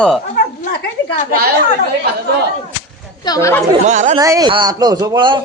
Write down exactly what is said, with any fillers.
મારા નહીં આટલો ઓછો પડે